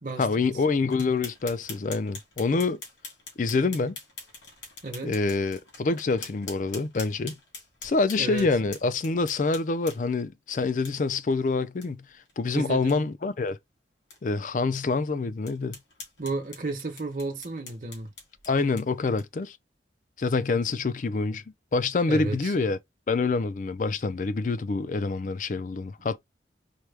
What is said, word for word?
Ha o, In- Bastards. o Inglourious Basterds aynen. Onu izledim ben. Evet. Ee, o da güzel film bu arada bence. Sadece şey Evet. yani aslında senaryoda var. Hani sen izlediysen spoiler olarak vereyim. Bu bizim İzledim. Alman var ya. e, Hans Lanza mıydı neydi? Bu Christopher Waltz'ın oynadığı mı? Aynen o karakter. Zaten kendisi çok iyi bir oyuncu. Baştan beri biliyor Evet. ya. Ben öyle anladım ya. Baştan beri biliyordu bu elemanların şey olduğunu. Hat